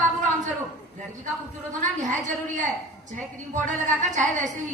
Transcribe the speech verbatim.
बाबू राम स्वरूप, लड़की का खूबसूरत होना निहायत जरूरी है, चाहे क्रीम पाउडर लगाकर चाहे वैसे ही।